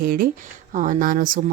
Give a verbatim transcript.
ಹೇಳಿ ನಾನು ಸುಮ್ಮ